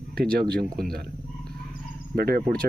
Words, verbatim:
ते जग जिंकून जाल. भेटूया पुढच्या